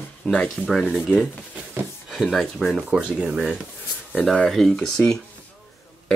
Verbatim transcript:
Nike Brandon again. Nike Brandon, of course, again, man. And uh, here you can see